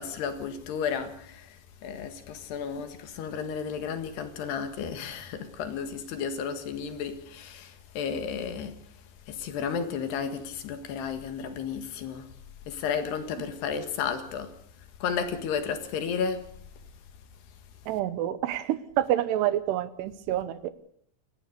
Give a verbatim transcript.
sulla cultura eh, si possono, si possono prendere delle grandi cantonate quando si studia solo sui libri e, e sicuramente vedrai che ti sbloccherai, che andrà benissimo e sarai pronta per fare il salto. Quando è che ti vuoi trasferire? Eh, boh, appena mio marito va in pensione, che